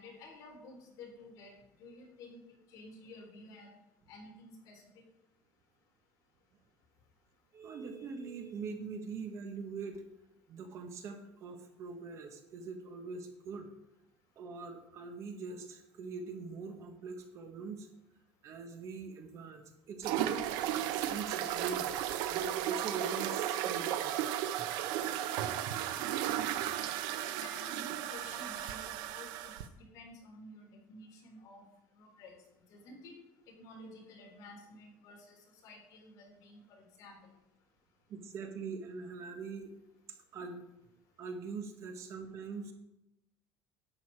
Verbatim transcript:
Did I love books that do that? Do you think it changed your view on anything specific? Uh, definitely, it made me reevaluate the concept of progress. Is it always good? Or are we just creating more complex problems as we advance? It's a bit unsettling, but also very inspiring. I suppose it depends on your definition of progress, doesn't it? Technological advancement versus societal well being, for example. Exactly, and Harari ar- argues that sometimes